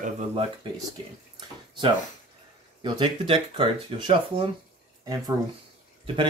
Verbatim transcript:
of a luck-based game. So, you'll take the deck of cards, you'll shuffle them, and for, depending